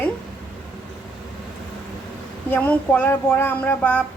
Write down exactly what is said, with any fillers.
যেমন কলার বড়া আমরা বা